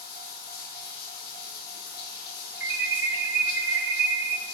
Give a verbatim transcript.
(no speech)